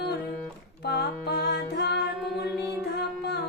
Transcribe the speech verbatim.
পাপা ধা নি ধা পা